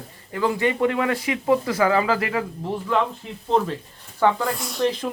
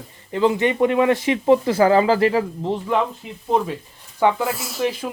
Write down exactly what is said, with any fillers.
এবং যেই পরিমাণে শীত পড়তে স্যার আমরা যেটা বুঝলাম শীত পড়বে, আপনারা কিন্তু এই